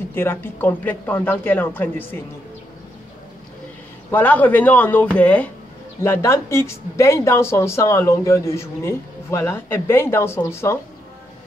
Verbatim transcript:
thérapie complète pendant qu'elle est en train de saigner. Voilà, revenons en ovaire. La dame X baigne dans son sang en longueur de journée. Voilà, elle baigne dans son sang.